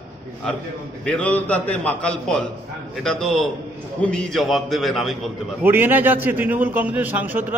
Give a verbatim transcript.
আর বেরোদাতে মাকাল ফল, এটা তো উনি জবাব দেবেন, আমি বলতে পারি। হরিয়ানা যাচ্ছে তৃণমূল কংগ্রেস সাংসদরা।